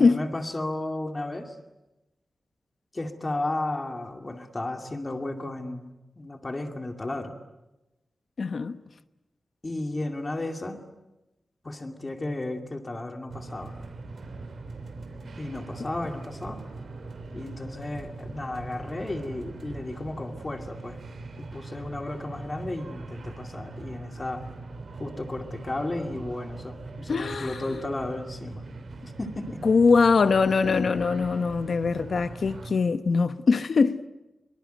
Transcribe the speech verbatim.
A mí me pasó una vez que estaba, bueno, estaba haciendo huecos en, en la pared con el taladro. Ajá. Y en una de esas, pues sentía que, que el taladro no pasaba. Y no pasaba, y no pasaba. Y entonces, nada, agarré y, y le di como con fuerza, pues. Y puse una broca más grande y intenté pasar. Y en esa, justo corté cables y bueno, eso, se me explotó el taladro encima. Guau, no, no, no, no, no, no, no, de verdad que, que no.